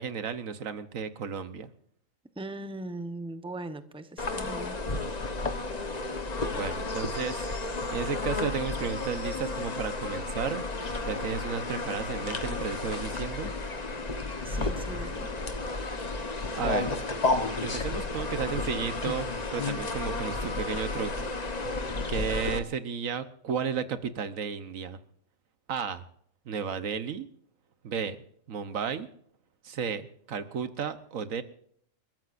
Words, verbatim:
general y no solamente de Colombia. Mm, bueno, pues está bien. Bueno, entonces, en ese caso ya tengo mis preguntas listas como para comenzar. Ya tienes unas preparadas en mente mientras estoy diciendo. Sí, sí. A ver, empecemos con que sea sencillito, pero también como con su pequeño truco. Que sería, ¿cuál es la capital de India? A. Nueva Delhi. B. Mumbai. C. Calcuta o D.